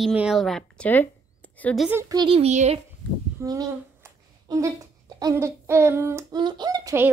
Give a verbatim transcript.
female raptor. So this is pretty weird, meaning in the in the um meaning in the trailer